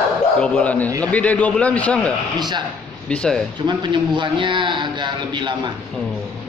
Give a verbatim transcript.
Dua bulan ya. Lebih dari dua bulan bisa nggak? Bisa. Bisa ya. Cuman penyembuhannya agak lebih lama. Oh.